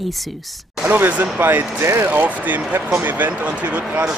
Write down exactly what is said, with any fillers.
ASUS. Hallo, wir sind bei Dell auf dem Pepcom-Event und hier wird gerade